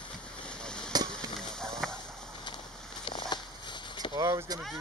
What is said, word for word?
Well, I was going to do